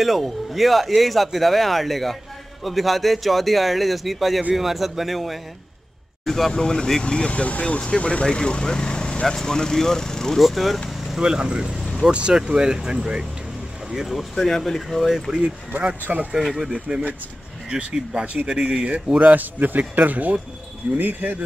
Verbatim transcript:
लो ये ये हिसाब किताब है हार्ले का। तो अब दिखाते हैं चौथी हार्ले। जसनीत पाजी अभी भी हमारे साथ बने हुए हैं। तो आप लोगों ने देख ली, अब चलते हैं उसके बड़े भाई के ऊपर। That's gonna be your roadster twelve hundred. Roadster twelve hundred. अब ये रोडस्टर यहाँ पे लिखा हुआ है, बड़ी बड़ा अच्छा लगता है मेरे को देखने में, जो इसकी बाशिंग करी गई है, पूरा रिफ्लेक्टर बहुत यूनिक है।